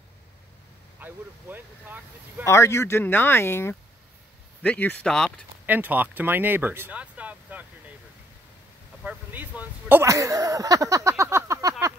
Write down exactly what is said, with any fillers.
I would have went and talked with you back Are there. you denying that you stopped and talked to my neighbors? I did not stop and talk to your neighbors. Apart from these ones who were, oh. talking, apart from these ones who were talking